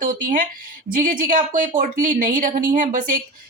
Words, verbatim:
होती हैं। जगह जगह आपको ये पोटली नहीं रखनी है, बस एक